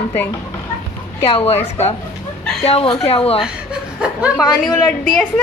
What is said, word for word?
Something. क्या हुआ इसका? क्या हुआ क्या हुआ? पानी उलट दिया इसने।